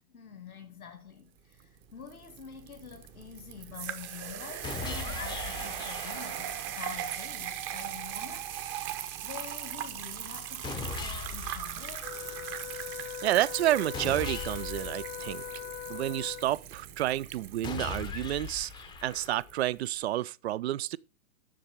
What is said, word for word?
Hmm, exactly. Movies make it look easy, but in real life, it's not as easy for me. Bad days and moments where you really have to care for each other. Yeah, that's where maturity comes in, I think. When you stop trying to win arguments and start trying to solve problems